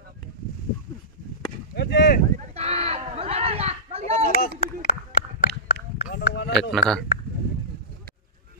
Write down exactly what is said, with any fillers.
एक नखा